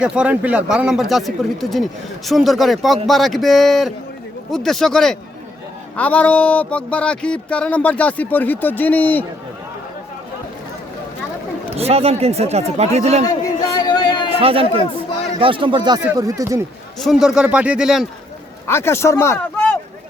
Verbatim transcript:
Foreign pillar বারো নম্বর jersey পরিহিত যিনি সুন্দর করে পগবা রাকিবের উদ্দেশ্য করে আবারও পগবা রাকিব তেরো নম্বর জার্সি পরিহিত যিনি শাহজাহান কিংসের কাছে পাঠিয়ে দিলেন। শাহজাহান কিংস দশ নম্বর জার্সি পরিহিত যিনি সুন্দর করে পাঠিয়ে দিলেন আকাশ শর্মার